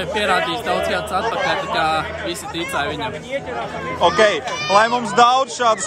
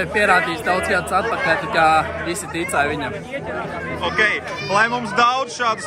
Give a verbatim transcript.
Pierādījis daudz gadus atpakaļ, tā kā visi ticēja viņam. Ok, lai mums daudz šādu